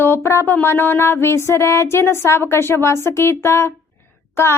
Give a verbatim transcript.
ਤੋ ਪ੍ਰਭ ਮਨੋ ਨਾ ਵਿਸਰੈ, ਜਿਨ ਸਭ ਕਛ ਵਸ ਕੀਤਾ।